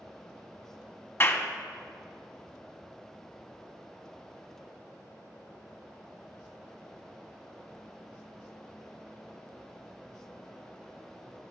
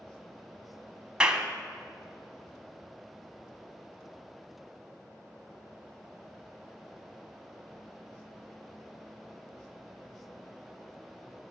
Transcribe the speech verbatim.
(no speech)